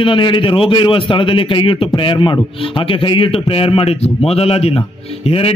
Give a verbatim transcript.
ನಾನು ಹೇಳಿದೆ, ರೋಗ ಇರುವ ಸ್ಥಳದಲ್ಲಿ ಕೈಯಿಟ್ಟು ಪ್ರೇಯರ್ ಮಾಡು. ಆಕೆ ಕೈಯಿಟ್ಟು ಪ್ರೇಯರ್ ಮಾಡಿದ್ಲು ಮೊದಲ ದಿನ. ಎರಡನೇ